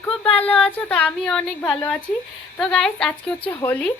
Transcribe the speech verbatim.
খুব ভালো আছো তো? আমি অনেক ভালো আছি। তো গাইস আজকে হচ্ছে হোলি,